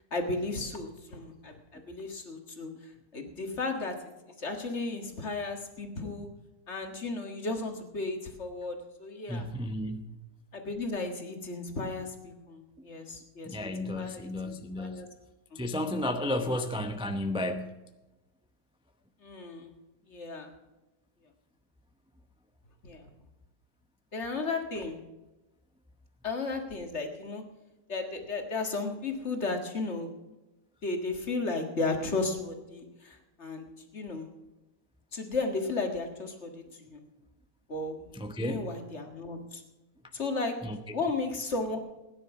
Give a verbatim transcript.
I believe so too. I, I believe so too. Eh, The fact that it, it actually inspires people, and you know you just want to pay it forward. So yeah, Mhm. I believe that it, it inspires people. Yes, yes, Yeah, it it does. inspires It it does. It does. inspires So people. it's something that all of us can can imbibe. Mm, yeah, yeah, yeah. Then another thing, another thing is like you know there, there, there there are some people that you know they they feel like they are trustworthy, and you know to them they feel like they are trustworthy to you, but Okay. meanwhile they are not. So like Okay. what makes someone